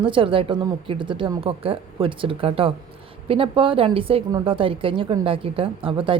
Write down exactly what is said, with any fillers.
ഒന്ന് ചെറുതായിട്ടൊന്ന് മുക്കിയെടുത്തിട്ട് നമുക്കൊക്കെ പൊരിച്ചെടുക്കാം കേട്ടോ. പിന്നെ ഇപ്പോൾ രണ്ട് ദിവസം ആയിക്കണം കേട്ടോ തരിക്കഞ്ഞൊക്കെ ഉണ്ടാക്കിയിട്ട്. അപ്പോൾ തരി